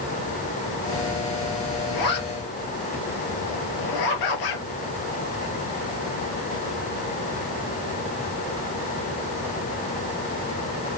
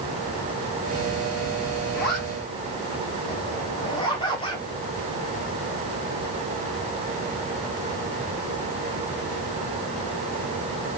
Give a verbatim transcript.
(no speech)